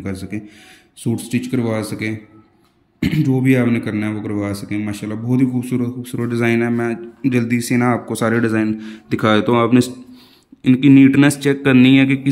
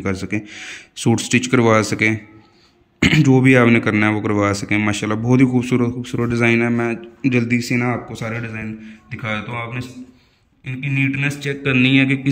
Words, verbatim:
कर सकें, suit stitch करवा सकें, जो भी आपने करना है वो करवा सकें। माशाल्लाह बहुत ही खूबसूरत खूबसूरत डिज़ाइन है। मैं जल्दी से ना आपको सारे डिज़ाइन दिखा देता हूँ। आपने इनकी नीटनेस चेक करनी है कि